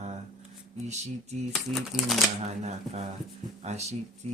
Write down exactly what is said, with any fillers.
Ishiti siti mahanaka ashiti